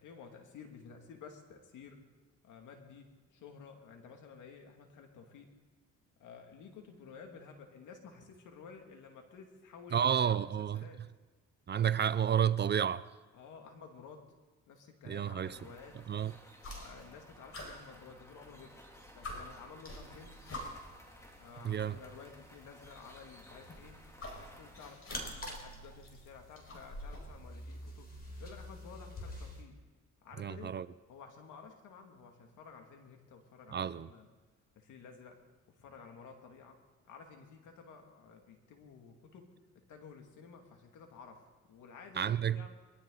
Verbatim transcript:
ايوه ما هو تاثير مش تاثير بس تاثير آه مادي شهره. يعني انت مثلا ايه احمد خالد توفيق آه ليه كتب وروايات بالهبل، الناس ما حسيتش الروايه الا لما ابتدت تتحول اه اه لمسلسلات. عندك حق، مقر الطبيعة. اه احمد مراد نفس يا الكلام، نهار عمل اسود. روايات اه آه الناس ما تعرفش مين احمد مراد، ده طول عمره بيكتب، لكن لما اتعمل له تقييم آه عمل يا روايه اتنين نازله عمل مش عارف ايه، الناس كلها تعرف ممكن لحد دلوقتي في الشارع تعرف تعرف مثلا مؤلفين كتب يقول لك احمد مراد احمد خالد توفيق. عارف يا ليه؟ نهار ابيض. هو عشان ما قراش كتاب عنه، هو عشان اتفرج على فيلم هيبتا واتفرج على عظمة. فيلم الفيل الازرق واتفرج على ما وراء الطبيعه، عارف ان في كتبه آه، بيكتبوا كتب اتجهوا للسينما فعشان كده اتعرف، والعادي ان هو عندك يعمل